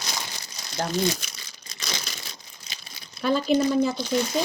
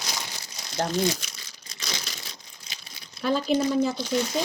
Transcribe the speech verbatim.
Dami. Kalaki naman yata, Sese.